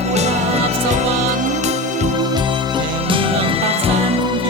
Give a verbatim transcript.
(no speech)